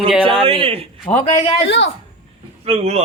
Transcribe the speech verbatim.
Jalani. Oke guys. Lu.